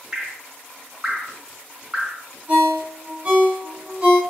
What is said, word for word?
(no speech)